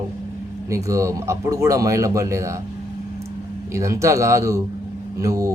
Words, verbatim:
నీకు అప్పుడు కూడా మైండ్లో పడలేదా? ఇదంతా కాదు, నువ్వు